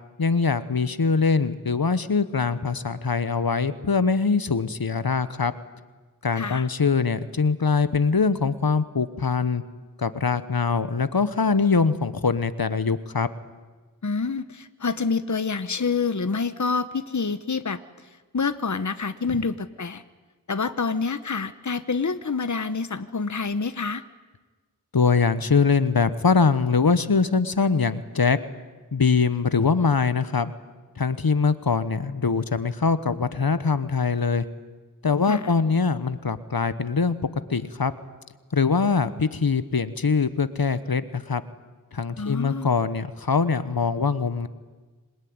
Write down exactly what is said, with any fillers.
ยังอยากมีชื่อเล่นหรือว่าชื่อกลางภาษาไทยเอาไว้เพื่อไม่ให้สูญเสียรากครับการค่ะตั้งชื่อเนี่ยจึงกลายเป็นเรื่องของความผูกพันกับรากเหง้าและก็ค่านิยมของคนในแต่ละยุคครับ อืมพอจะมีตัวอย่างชื่อหรือไม่ก็พิธีที่แบบเมื่อก่อนน่ะค่ะที่มันดูแปลกๆแต่ว่าตอนเนี้ยค่ะกลายเป็นเรื่องธรรมดาในสังคมไทยไหมคะตัวอย่างชื่อเล่นแบบฝรั่งหรือว่าชื่อสั้นๆอย่างแจ็คบีมหรือว่าไมล์นะครับทั้งที่เมื่อก่อนเนี่ยดูจะไม่เข้ากับวัฒนธรรมไทยเลยแต่ว่าตอนค่ะเนี้ยมันกลับกลายเป็นเรื่องปกติครับหรือว่าพิธีเปลี่ยนชื่อเพื่อแก้เคล็ดนะครับทั้งอ๋อ ที่เมื่อก่อนเนี่ยเขาเนี่ยมองว่างม